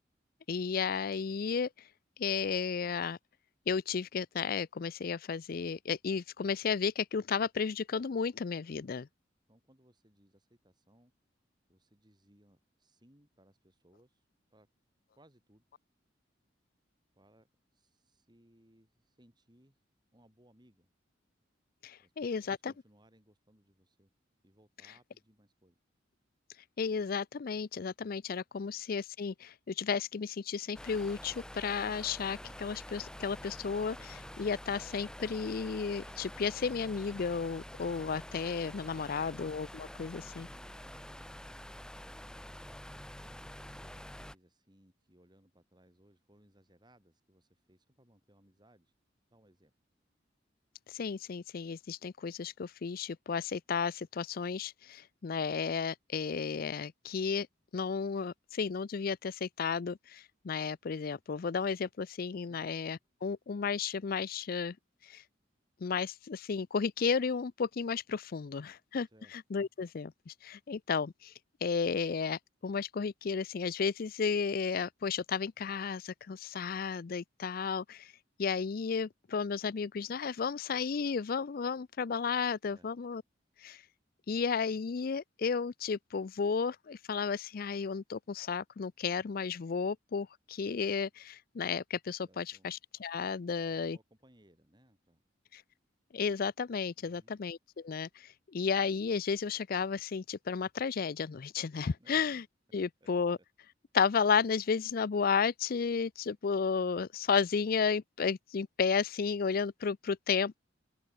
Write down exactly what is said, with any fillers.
E aí, eh, eu tive que até comecei a fazer e e comecei a ver que aquilo estava prejudicando muito a minha vida. Então quando você diz aceitação, você dizia sim para as pessoas, para quase tudo para se sentir uma boa amiga. Para as pessoas Exata continuarem gostando de você e voltar a pedir mais coisas. Exatamente, exatamente, era como se, assim, eu tivesse que me sentir sempre útil pra achar que aquelas pes aquela pessoa ia estar sempre tipo, ia ser minha amiga ou ou até meu namorado ou alguma coisa assim. Coisas assim que olhando para trás hoje foram exageradas que você fez só para manter uma amizade? Dá um exemplo. Sim, sim, sim, existem coisas que eu fiz, tipo aceitar situações, né, eh, que não sim, não devia ter aceitado, né, por exemplo, eu vou dar um exemplo, assim, Sim. né, um um mais mais mais, assim, corriqueiro e um pouquinho mais profundo. Certo. dois exemplos. Então, eh, o mais corriqueiro, assim, às vezes, eh, poxa, eu estava em casa cansada e tal, e aí, pô, meus amigos: "Ah, vamos sair, vamos vamos pra balada, Certo. vamos" E aí eu, tipo, vou e falava assim: "Ai, eu não tô com saco, não quero, mas vou porque, né, porque a pessoa Para pode ser ficar um uma chateada e" boa companheira, né, pra Exatamente, Uhum. exatamente, né. E aí, às vezes, eu chegava, assim, tipo, era uma tragédia à noite, né. Tipo, estava lá, às vezes, na boate, tipo, sozinha em p em pé, assim, olhando para o para o tempo